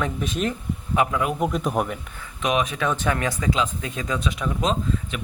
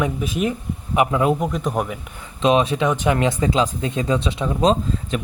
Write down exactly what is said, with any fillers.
অনেক বেশি আপনারা উপকৃত হবেন। তো সেটা হচ্ছে আমি আজকে ক্লাসে দেখিয়ে দেওয়ার চেষ্টা করব যে